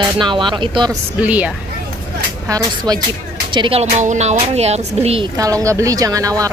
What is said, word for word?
nawar itu harus beli ya, harus wajib. Jadi kalau mau nawar ya harus beli, kalau nggak beli jangan nawar.